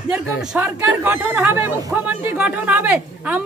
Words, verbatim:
যেরকম সরকার গঠন হবে, মুখ্যমন্ত্রী গঠন হবে।